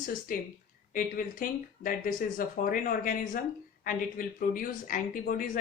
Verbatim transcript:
system, it will think that this is a foreign organism and it will produce antibodies